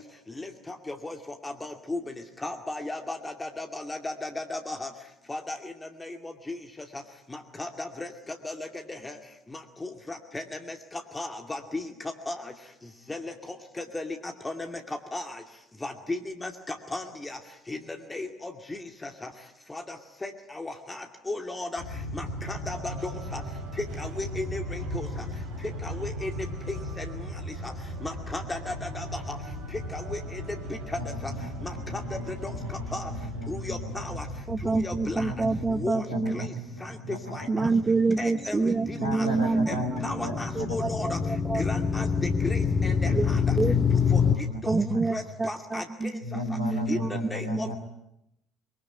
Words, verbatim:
Lift up your voice for about two minutes. Father, in the name of Jesus, Makada Vreska Balagedehe, Makufra Tenemes Kapa, Vadi Kapa, Zelekoska Veli Atoneme Kapa, Vadinimas Kapandia, in the name of Jesus, Father, set our heart, oh Lord, Makada Badosa, take away any wrinkles, take away any pains and malice, Makada Dadabaha, take away any bitterness, Makada Bredos Kapa, through your power, through your blood, wash, cleanse, sanctify us, purge and redeem us, empower us, oh Lord, grant us the grace and the heart to forgive those who trespass against us, in the name of